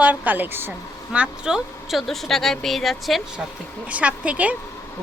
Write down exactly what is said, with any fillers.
collection মাত্র চোদ্দোশো টাকায় পেয়ে যাচ্ছেন সাত থেকে